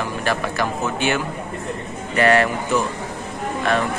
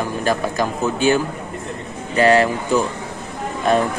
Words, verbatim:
mendapatkan podium dan untuk uh,